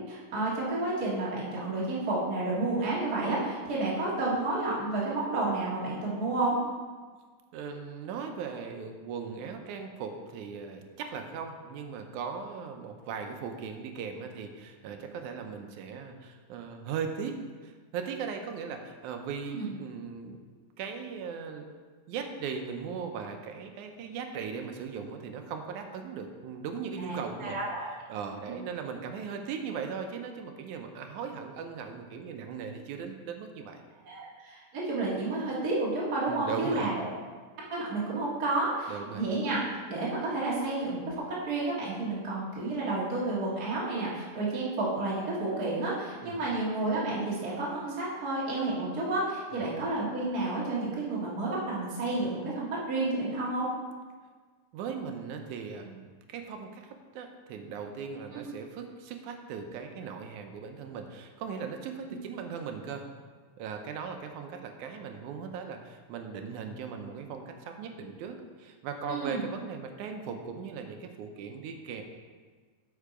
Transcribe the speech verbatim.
Ờ, trong cái quá trình mà bạn chọn lựa trang phục nè, rồi mua quần áo như vậy á, thì bạn có từng hối hận về cái món đồ nào mà bạn từng mua hông? Ừm, nói về quần áo trang phục thì, ờ, chắc là không, nhưng mà có một vài cái phụ kiện đi kèm á thì, ờ, chắc có thể là mình sẽ, ờ, hơi tiếc. Hơi tiếc ở đây có nghĩa là, ờ, vì, Ừm. ừm, cái, ơ, giá trị mình mua và cái cái cái giá trị để mà sử dụng á thì nó không có đáp ứng được, ừm, đúng như cái nhu À, cầu của ra mình. là vậy. Ờ, đấy, Ừm. nên là mình cảm thấy hơi tiếc như vậy thôi, chứ nói chung là, kiểu như mà, à, hối hận, ân hận mà, kiểu như, nặng nề thì chưa đến đến mức như vậy. À, nói chung là chỉ mới hơi tiếc một chút thôi, đúng Ừm, hông? Chứ đúng rồi. làm để hối hận thì cũng hông có. Đúng rồi. Vậy á nha, để mà có thể là xây dựng một cái phong cách riêng á bạn, thì mình còn, kiểu như là, đầu tư về quần áo này nè, rồi trang phục hoặc là những cái phụ kiện á. Nhưng mà Ừm. nhiều người á bạn thì sẽ có ngân sách hơi eo hẹp một chút á, thì bạn có Ừm. lời khuyên nào á cho những cái người mà mới bắt đầu mình xây dựng một cái phong cách riêng cho bản thân hông? Với mình á thì, ờm, cái phong cách á thì đầu tiên là nó Ừm. sẽ phức xuất phát từ cái cái nội hàm của bản thân mình, có nghĩa là nó xuất phát từ chính bản thân mình cơ. Ờ, cái đó là cái phong cách là cái mình muốn hướng tới là mình định hình cho mình một cái phong cách sống nhất định trước. Và còn về Ừm. cái vấn đề mà trang phục cũng như là những cái phụ kiện đi kèm